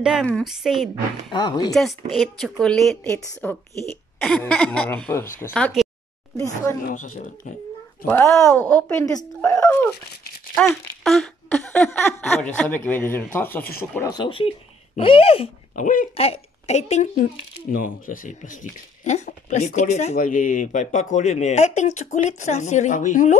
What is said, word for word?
Madame said, ah, oui. Just eat chocolate, it's okay. Okay, this one. Wow, open this. Oh. Ah, ah. Moi, je savais qu'il y avait des résultats sans ce chocolat, ça aussi. Non. Oui. Ah oui. I, I think. Non, ça c'est plastique. Hein? Plastique, il est collé, ça? Tu vois, il est pas, pas collé, mais. I think chocolate, ça, c'est. Ah oui.